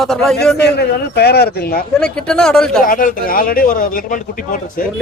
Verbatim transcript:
இது வந்து தயாரா இருக்குங்கண்ணா. இதெல்லாம் கிட்டனா அடல்ட் அடல்ட் ஆல்ரெடி ஒரு லிட்டர் குட்டி போட்டுருச்சு.